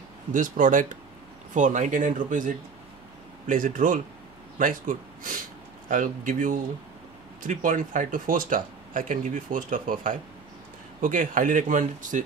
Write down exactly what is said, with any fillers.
this product for ninety-nine rupees. It plays its role. Nice, good. I'll give you three point five to four star. I can give you four star for five. Okay, highly recommend it.